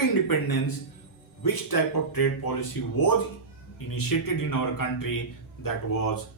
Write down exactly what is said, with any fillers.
independence, which type of trade policy was initiated in our country? That was